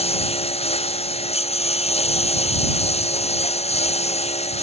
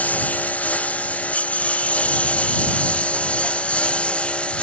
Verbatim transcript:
(no speech)